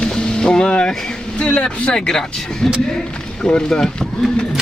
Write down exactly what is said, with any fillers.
Tomek. Tyle przegrać. Kurde.